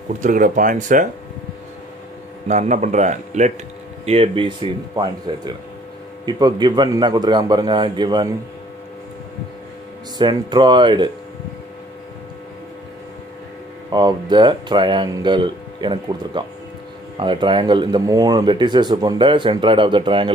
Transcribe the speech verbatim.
கொடுத்துருக்கிற பாயிண்ட்ஸை நான் என்ன பண்ணுறேன், லெட் ஏபிசின்னு பாயிண்ட்ஸ் எடுத்துக்கிறேன். இப்போ கிவன் என்ன கொடுத்துருக்காங்க பாருங்க, given centroid of the triangle எனக்கு கொடுத்துருக்கான். அந்த ட்ரையாங்கிள் இந்த மூணு வெர்டிசஸ் கொண்ட சென்ட்ராய்டு ஆஃப் த ட்ரையாங்கிள்